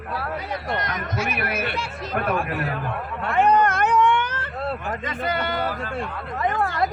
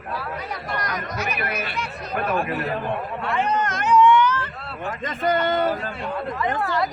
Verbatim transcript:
આમ ખોલી અને બતાવો કેમ આયો આયો